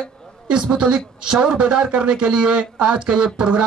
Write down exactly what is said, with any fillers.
इस मुतालिक शऊर बेदार करने के लिए आज का ये प्रोग्राम